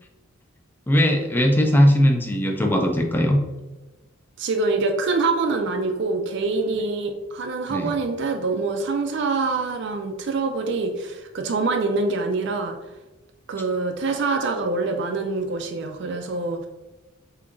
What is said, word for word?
왜, 왜 퇴사하시는지 여쭤봐도 될까요? 지금 이게 큰 학원은 아니고 개인이 하는 네. 학원인데 너무 상사랑 트러블이 그 저만 있는 게 아니라 그 퇴사자가 원래 많은 곳이에요. 그래서